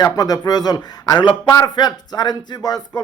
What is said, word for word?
আপনাদের প্রয়োজন। আর হলো পারফেক্ট চার ইঞ্চি বয়স্ক